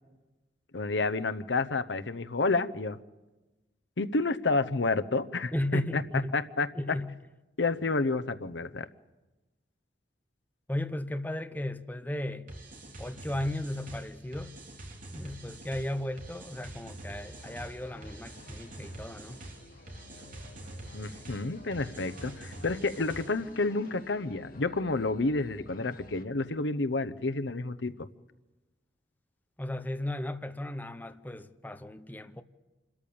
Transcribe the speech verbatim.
Un día vino a mi casa, apareció y me dijo, hola, y yo, ¿y tú no estabas muerto? Y así volvimos a conversar. Oye, pues qué padre que después de ocho años desaparecido, después que haya vuelto, o sea, como que haya habido la misma química y todo, ¿no? Ujú, en efecto. Pero es que lo que pasa es que él nunca cambia. Yo como lo vi desde cuando era pequeña, lo sigo viendo igual, sigue siendo el mismo tipo. O sea, si es una misma persona, nada más pues pasó un tiempo.